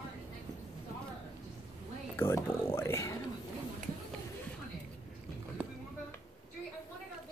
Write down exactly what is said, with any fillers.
Good boy.